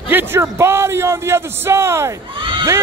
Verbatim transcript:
Get your body on the other side. There